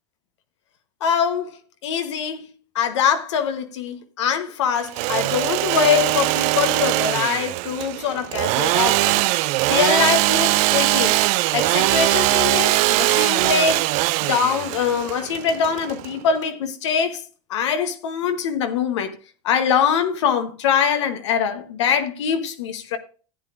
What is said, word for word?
Oh, easy, adaptability. I'm fast. I don't wait for people to arrive, proofs on a calendar. Real life is tricky. Like situations you miss, machine break down, uh, machine break down, and the people make mistakes. I respond in the moment. I learn from trial and error. That keeps me straight.